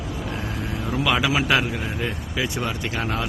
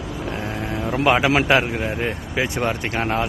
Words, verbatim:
ரொம்ப அடமெண்ட்டாக இருக்கிறாரு பேச்சுவார்த்தைக்கான ஆள்.